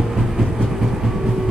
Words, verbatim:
(no speech)